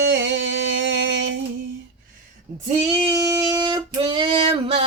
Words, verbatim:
deep in my